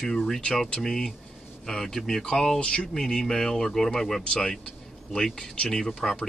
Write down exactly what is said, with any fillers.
to reach out to me, uh, give me a call, shoot me an email, or go to my website, Lake Geneva Property.